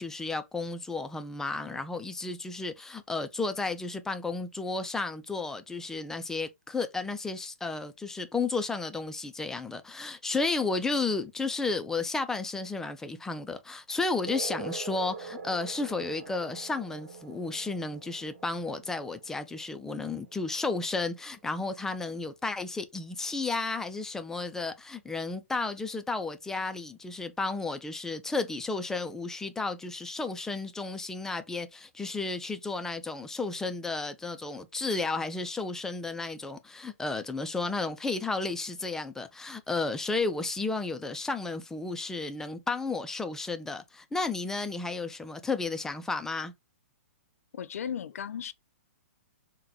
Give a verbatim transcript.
就是要工作很忙，然后一直就是呃坐在就是办公桌上做就是那些课呃那些呃就是工作上的东西这样的，所以我就就是我的下半身是蛮肥胖的，所以我就想说呃是否有一个上门服务是能就是帮我在我家就是我能就瘦身，然后他能有带一些仪器呀、啊、还是什么的人到就是到我家里就是帮我就是彻底瘦身，无需到就是瘦身中心那边就是去做那种瘦身的那种治疗，还是瘦身的那种呃怎么说那种配套类似这样的呃，所以我希望有的上门服务是能帮我瘦身的。那你呢？你还有什么特别的想法吗？我觉得你刚